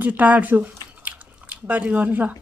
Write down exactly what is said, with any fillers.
tired छु बारी गरेर